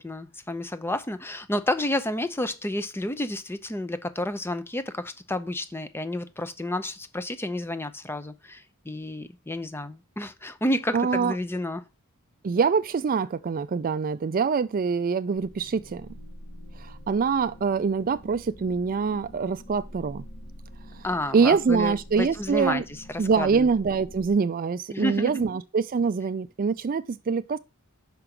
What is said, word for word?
На с вами согласна. Но также я заметила, что есть люди, действительно, для которых звонки- это как что-то обычное, и они вот просто им надо что-то спросить, и они звонят сразу. И я не знаю, у них как-то так А заведено. Я вообще знаю, как она, когда она это делает, и я говорю: "Пишите". Она, э, иногда просит у меня расклад Таро. А, И я а знаю, вы что вы этим если занимаетесь, Да, я раскладами? иногда этим занимаюсь. И я знаю, что если она звонит и начинает издалека